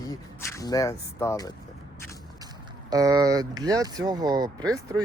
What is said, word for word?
її не ставити. Для цього пристрою